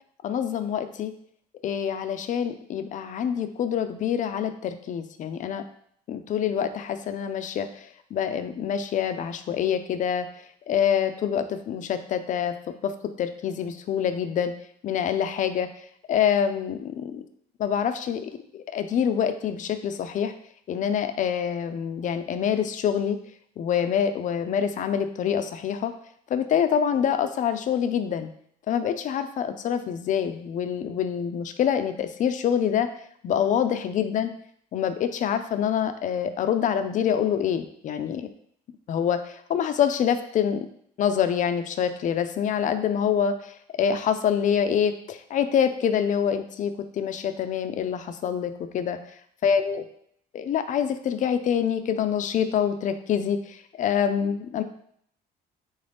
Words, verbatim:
أنظّم وقتي آآ علشان يبقى عندي قدرة كبيرة على التركيز، يعني أنا طول الوقت حاسة إن أنا ماشية ب ماشية بعشوائية كده، آآ طول الوقت ف مشتتة، فبافقد تركيزي بسهولة جدًا من أقل حاجة، آمم ما باعرفش أدير وقتي بشكل صحيح، إن أنا آمم يعني أمارس شغلي وما وأمارس عملي بطريقة صحيحة، فبالتالي طبعًا ده أثّر على شغلي جدًا، فما بقيتش عارفة أتصرّف إزاي، وال والمشكلة إن تأثير شغلي ده بقى واضح جدًا، وما بقيتش عارفة إن أنا آآ أرُد على مديري أقول له إيه، يعني هو هو ما حصلش لَفْت نظر يعني بشكل رسمي، على قد ما هو آآ حصل ليّا إيه، عتاب كده اللي هو أنتِ كنتِ ماشية تمام، إيه اللي حصل لِك وكده، فيعني لأ عايزِك ترجعي تاني كده نشيطة وتركّزي، آمم